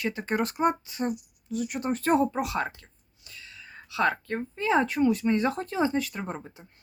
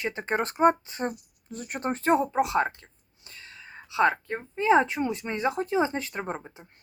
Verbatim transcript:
Ще такий розклад з учетом всього про Харків. Харків. Я чомусь мені захотілося, значить треба робити.